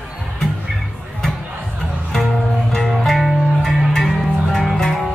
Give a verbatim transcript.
(no speech)